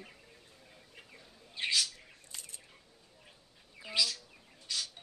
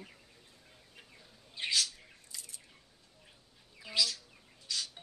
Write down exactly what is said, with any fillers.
Go.